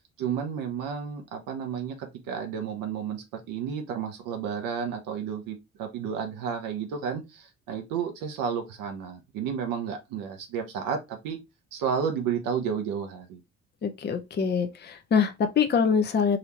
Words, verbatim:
Cuman memang, apa namanya, ketika ada momen-momen seperti ini termasuk lebaran atau Idul Fit eee, Idul Adha kayak gitu kan, nah itu saya selalu ke sana. Ini memang nggak nggak setiap saat, tapi selalu diberitahu jauh-jauh hari. Oke oke. Nah, tapi kalau misalnya